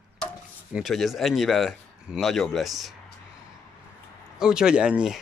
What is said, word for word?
Úgyhogy ez ennyivel nagyobb lesz. Úgyhogy ennyi.